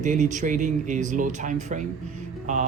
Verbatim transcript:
Daily trading is low time frame. Uh,